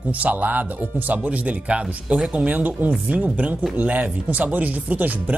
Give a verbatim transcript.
com salada ou com sabores delicados, eu recomendo um vinho branco leve, com sabores de frutas brancas